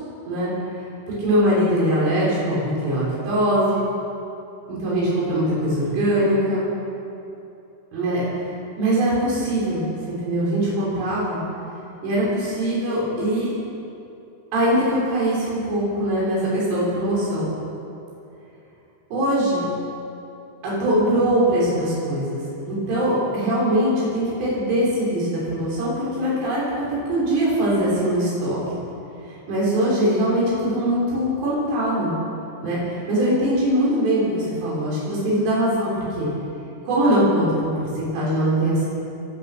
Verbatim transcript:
né, porque meu marido ele é alérgico ao glúten e lactose, então a gente compra muita coisa orgânica, né, mas era possível, você entendeu? A gente comprava e era possível e ainda que eu caísse um pouco, né, nessa questão da promoção. Hoje, a dobrou o preço das coisas, então realmente eu tenho que perder esse vício da promoção, porque naquela época eu até podia fazer assim no estoque, mas hoje realmente é tudo muito contado, né. Mas eu entendi muito bem o que você falou, acho que você tem toda a razão, porque como eu não conto uma porcentagem, ela não tem as